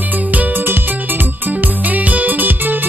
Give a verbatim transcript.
(no speech)